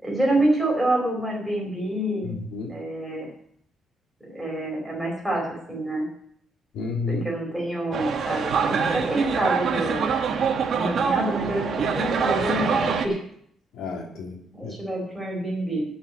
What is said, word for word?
Geralmente eu eu alugo um Airbnb, Uhum. eh eh, é mais fácil, assim, né, porque Uhum. eu não tenho, sabe, eu tenho até aqui em casa meu segurando um pouco o meu pelotão carro, mas eu e a fico gente vai observando. sair, Ah, entendi. a gente vai para um Airbnb.